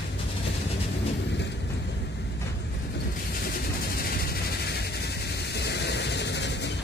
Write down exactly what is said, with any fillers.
(no speech)